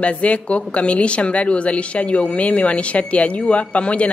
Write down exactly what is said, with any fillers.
Bazeco kukamilisha mradi wa uzalishaji wa umeme wa nishati ya jua pamoja na